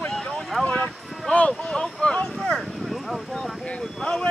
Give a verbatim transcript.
Go, go first. Move the ball forward.